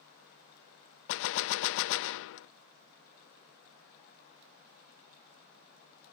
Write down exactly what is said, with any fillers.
(no speech)